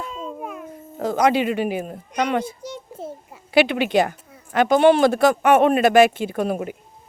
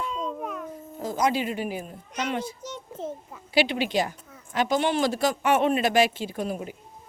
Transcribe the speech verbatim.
അടിയിട്ടിട്ടുണ്ടായിരുന്നു തമാശ കെട്ടിപ്പിടിക്കുക. അപ്പം മുഹമ്മദ് ഉണ്ണിയുടെ ബാക്കി ഇരിക്കും ഒന്നും കൂടി.